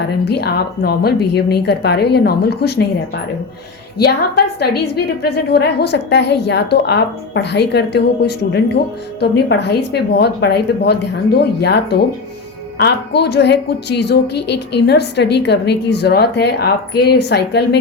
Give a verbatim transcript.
कारण भी आप नॉर्मल बिहेव नहीं कर पा रहे हो या नॉर्मल खुश नहीं रह पा रहे हो। यहाँ पर स्टडीज़ भी रिप्रेजेंट हो रहा है। हो सकता है या तो आप पढ़ाई करते हो, कोई स्टूडेंट हो तो अपनी पढ़ाई पे बहुत पढ़ाई पे बहुत ध्यान दो, या तो आपको जो है कुछ चीज़ों की एक इनर स्टडी करने की ज़रूरत है। आपके साइकिल में